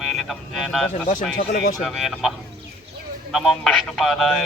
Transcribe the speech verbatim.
বসেন বসেন সকলে বসেন। নমঃ বিষ্ণুপাদায়